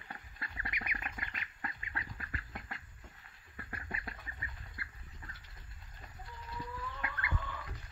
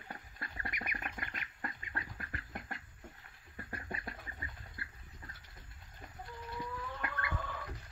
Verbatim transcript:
(no speech)